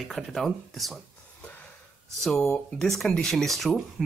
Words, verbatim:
cut it down, this one. So this condition is true.